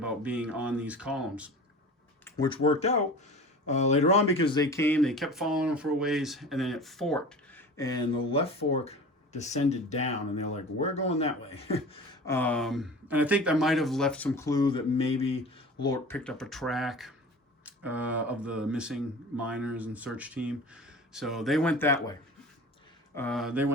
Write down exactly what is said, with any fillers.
about being on these columns, which worked out uh, later on because they came, they kept following them for a ways, and then it forked, and the left fork descended down, and they're like, we're going that way. um, and I think that might have left some clue that maybe Lort picked up a track uh, of the missing miners and search team. So they went that way. Uh, they went